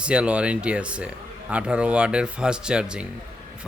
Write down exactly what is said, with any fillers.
warranty আছে, আঠারো ওয়াটের ফাস্ট চার্জিং